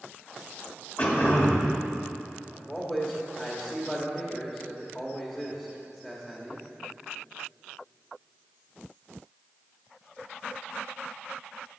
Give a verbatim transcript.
Always, I see by the figures that it always is, says Andy.